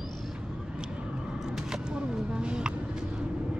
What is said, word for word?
What are we buying?